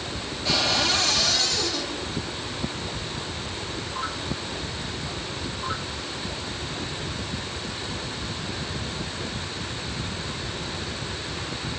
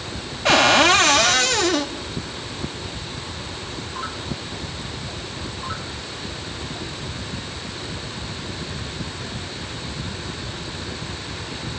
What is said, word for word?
(no speech)